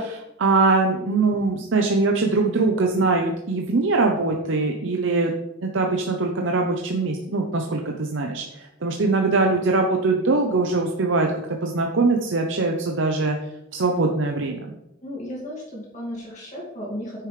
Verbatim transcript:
А, ну, знаешь, они вообще друг друга знают и вне работы, или это обычно только на рабочем месте? Ну, вот насколько ты знаешь. Потому что иногда люди работают долго, уже успевают как-то познакомиться и общаются даже в свободное время. Ну, я знаю, что два наших шефа, у них